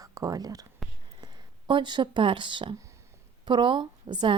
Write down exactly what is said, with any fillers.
колір. Отже, перше. Про землю.